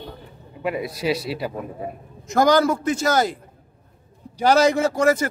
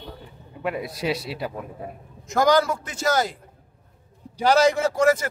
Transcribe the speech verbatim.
একবার শেষ এটা বলে দেন। সবার মুক্তি চাই, যারা এগুলো করেছে